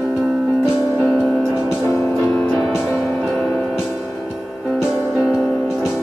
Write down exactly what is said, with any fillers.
(no speech)